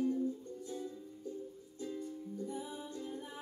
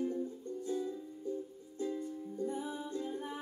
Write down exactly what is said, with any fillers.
(no speech)